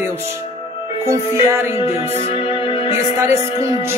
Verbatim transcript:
Deus, confiar em Deus e estar escondido